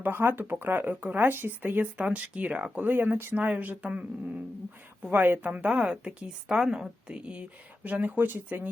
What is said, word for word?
багато кращий стає стан шкіри. А коли я починаю вже там, буває там, да, такий стан, от, і вже не хочеться ні